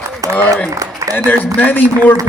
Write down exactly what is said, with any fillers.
All right, and there's many more